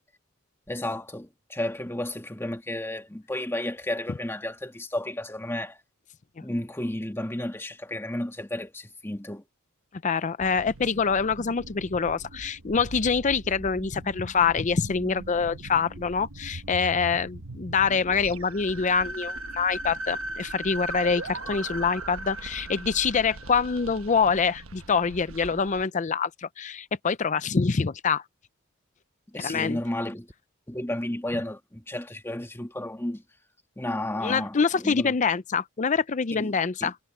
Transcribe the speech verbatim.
Esatto, cioè proprio questo è il problema che poi vai a creare proprio una realtà distopica, secondo me, Sì. in cui il bambino non riesce a capire nemmeno cos'è vero e cos'è finto. È vero, è, è pericolo- è una cosa molto pericolosa. Molti genitori credono di saperlo fare, di essere in grado di farlo, no? Eh, dare magari a un bambino di due anni un iPad e fargli guardare i cartoni sull'iPad e decidere quando vuole di toglierglielo da un momento all'altro e poi trovarsi in difficoltà, Eh sì, è veramente. normale, perché i bambini poi hanno, certo, sicuramente sviluppano un- Una, una una sorta di dipendenza, una vera e propria sì, sì, dipendenza.